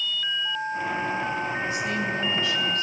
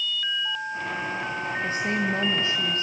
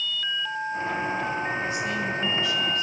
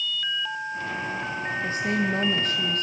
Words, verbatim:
The same moment she